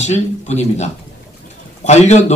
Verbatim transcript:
분입니다. 관련